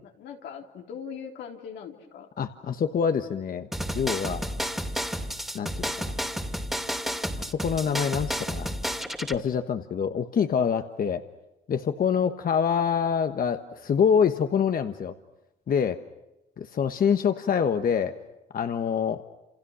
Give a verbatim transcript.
ななんか、どういう感じなんですか？あ、あそこはですね、要は、なんていうのかな。あそこの名前なんつったかな。ちょっと忘れちゃったんですけど、大きい川があって、で、そこの川がすごい底の方にあるんですよ。で、その侵食作用で、あの、